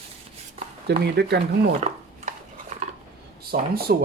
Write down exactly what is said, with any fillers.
จะมีด้วยกันทั้งหมดสองส่วน